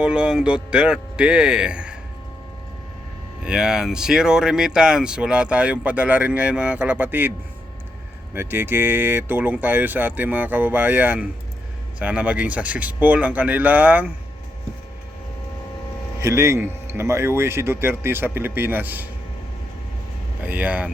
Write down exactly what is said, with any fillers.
Pangulong Duterte. Yan, zero remittance. Wala tayong padala rin ngayon mga kalapatid. May kikitulong tayo sa ating mga kababayan. Sana maging successful ang kanilang hiling na maiuwi si Duterte sa Pilipinas. Ayan.